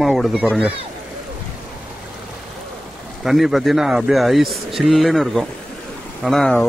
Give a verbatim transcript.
ஓடுது பாருங்க. தண்ணி பார்த்தீங்கன்னா அப்படியே ஐஸ் சில்லுன்னு இருக்கும். ஆனால்